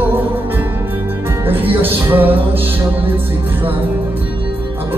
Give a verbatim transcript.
איך היא ישבה שם לצדך